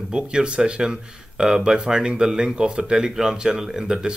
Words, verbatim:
Book your session uh, by finding the link of the Telegram channel in the description.